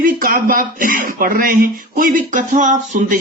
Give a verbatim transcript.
भी आप बात पढ़ रहे हैं, कोई भी कथा आप सुनते